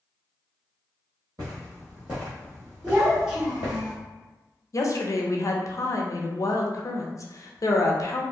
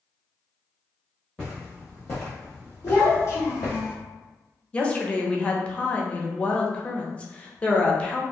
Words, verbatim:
Yesterday we had pie made of wild currants. They're a powerful